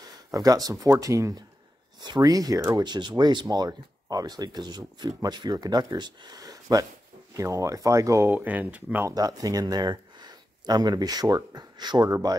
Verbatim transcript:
I've got some fourteen three here, which is way smaller, obviously, because there's few, much fewer conductors. But, you know, if I go and mount that thing in there, I'm going to be short, shorter by